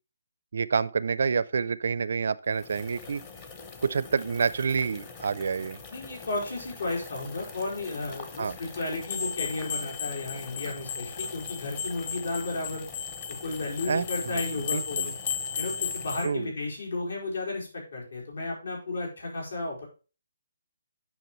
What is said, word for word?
ये काम करने का या फिर कहीं न कहीं आप कहना चाहेंगे कि कुछ हद तक नेचुरली आ गया ये? नहीं, ये कॉशियस ही चॉइस कहूँगा। कौन अ, हाँ, स्पिरिचुअलिटी को करियर बनाता है यहाँ इंडिया में स्पेशली, क्योंकि घर की मुर्गी दाल बराबर, तो कोई वैल्यू ही नहीं करता है योगा को तो। बिल्कुल, यू नो क्योंकि बाहर ट्रू। के विदेशी लोग हैं वो ज़्यादा रिस्पेक्ट करते हैं। तो मैं अपना पूरा अच्छा खासा ऑप